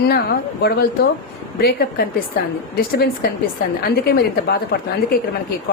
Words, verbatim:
చిన్న గొడవలతో బ్రేకప్ కనిపిస్తుంది, డిస్టర్బెన్స్ కనిపిస్తుంది. అందుకే మీరు ఇంత బాధపడుతున్నారు. అందుకే ఇక్కడ మనకి